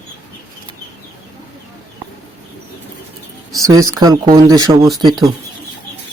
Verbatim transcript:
Suez খাল কোন দেশে অবস্থিত?